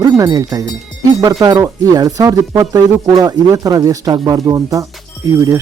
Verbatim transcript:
ಅವ್ರಿಗೆ ನಾನು ಹೇಳ್ತಾ ಇದ್ದೀನಿ. ಈಗ ಬರ್ತಾ ಇರೋ ಈ ಎರಡ್ ಸಾವಿರದ ಇಪ್ಪತ್ತೈದು ಕೂಡ ಇದೇ ತರ ವೇಸ್ಟ್ ಆಗಬಾರ್ದು ಅಂತ ಈ ವಿಡಿಯೋ